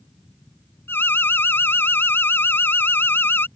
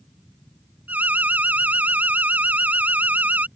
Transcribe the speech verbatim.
(no speech)